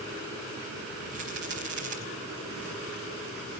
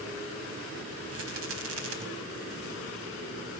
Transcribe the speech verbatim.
(no speech)